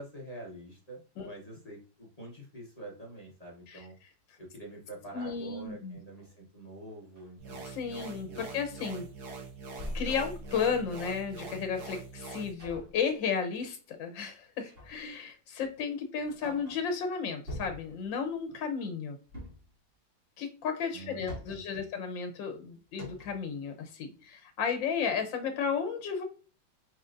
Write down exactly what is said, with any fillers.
ser realista, Hum. mas eu sei o quão difícil é também, sabe. Então, eu queria me preparar agora, que Sim. ainda me sinto novo, então Sim, porque assim, criar um plano, né, de carreira flexível e realista, você tem que pensar no direcionamento, sabe, não num caminho. Que qual que é a diferença do Hum. direcionamento e do caminho, assim? A ideia é saber pra onde vo